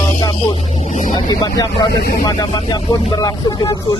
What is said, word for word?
kabut. Akibatnya proses pemadamannya pun berlangsung cukup sulit.